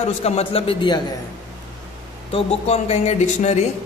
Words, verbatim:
और उसका मतलब भी दिया गया है। तो बुक को हम कहेंगे डिक्शनरी।